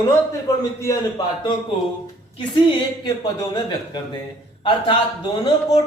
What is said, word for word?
दोनों त्रिकोणमितीय अनुपातों को किसी एक के पदों में व्यक्त कर दें, अर्थात दोनों को